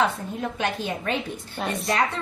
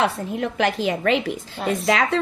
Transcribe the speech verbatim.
and he looked like he had rabies. Yes. Is that the